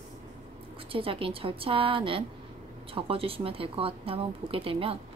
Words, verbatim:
구체적인 절차는 적어주시면 될 것 같은데 한번 보게 되면